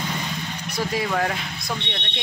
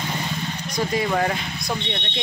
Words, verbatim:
so त्यही भएर सब्जीहरू चाहिँ